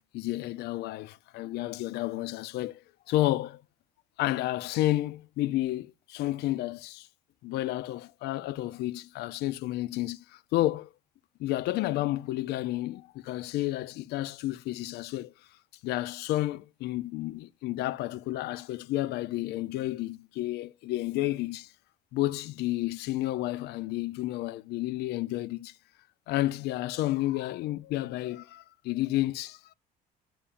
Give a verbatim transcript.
is the elder wife, and we have the other ones as well. So, and I've seen maybe something that's boiled out of out out of it. I've seen so many things. So, if you are talking about polygamy, we can say that it has two phases as well. There are some in in that particular aspect whereby they enjoyed it, they, they enjoyed it. Both the senior wife and the junior wife, they really enjoyed it. And there are some where, whereby they didn't.